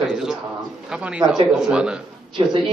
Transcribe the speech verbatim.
这里是长，那这个是就是一。